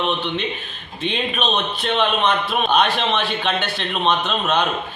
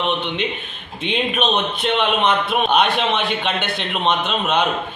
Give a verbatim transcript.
అవుతుంది. దీంట్లో వచ్చే వాళ్ళు మాత్రం ఆషామాషి కంటెస్టెంట్లు మాత్రం రారు.